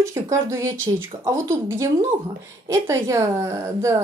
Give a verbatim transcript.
в каждую ячейку. А вот тут, где много, это я... да,